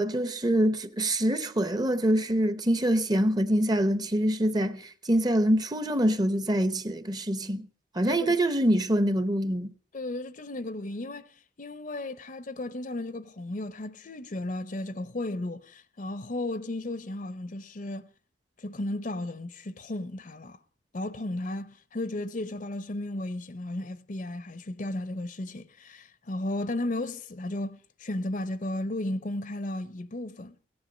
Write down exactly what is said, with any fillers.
就是指实锤了，就是金秀贤和金赛纶其实是在金赛纶出生的时候就在一起的一个事情，好像应该就是你说的那个录音。对对对，就是那个录音，因为因为他这个金赛纶这个朋友，他拒绝了这这个贿赂，然后金秀贤好像就是就可能找人去捅他了，然后捅他，他就觉得自己受到了生命危险了，好像 F B I 还去调查这个事情，然后但他没有死，他就选择把这个录音公开了一部分。